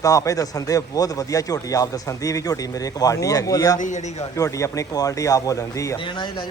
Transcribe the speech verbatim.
ਤਾਂ ਆਪੇ ਦੱਸਣ ਦੇ ਬਹੁਤ ਵਧੀਆ ਝੋਟੀ ਆਪ ਦੱਸਣ ਦੀ ਵੀ ਝੋਟੀ ਮੇਰੇ ਕੁਆਲਿਟੀ ਹੈਗੀ ਆ ਝੋਟੀ ਆਪਣੀ ਕੁਆਲਿਟੀ ਆਪ ਬੋਲਣ ਦੀ ਆ।